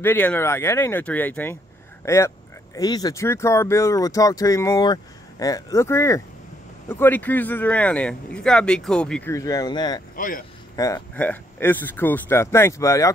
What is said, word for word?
Video and they're like, that ain't no three eighteen. Yep, he's a true car builder. We'll talk to him more. And look right here. Look what he cruises around in. He's got to be cool if you cruise around with that. Oh, yeah. Uh, this is cool stuff. Thanks, buddy. I'll